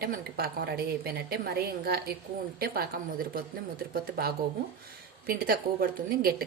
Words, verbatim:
మనకి పాకం రెడీ అయిపోయినట్టే. మరీ ఇంకా ఎక్కువ ఉంటే పాకం ముదిరిపోతుంది, ముదిరిపోతే బాగోవు, పిండి తక్కువ పడుతుంది, గట్టి